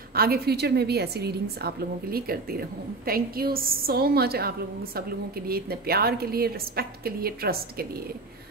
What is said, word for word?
आगे फ्यूचर में भी ऐसी रीडिंग्स आप लोगों के लिए करती रहूँ। थैंक यू सो मच आप लोगों सब लोगों के लिए, इतने प्यार के लिए, रिस्पेक्ट के लिए, ट्रस्ट के लिए।